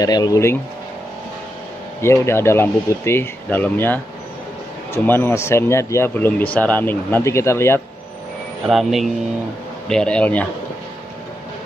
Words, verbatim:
R L Wuling dia udah ada lampu putih dalamnya, cuman ngesennya dia belum bisa running. Nanti kita lihat running D R L nya.